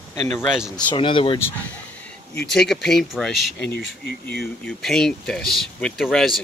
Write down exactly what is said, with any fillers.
and the resin. So in other words, you take a paintbrush and you, you, you, you paint this with the resin.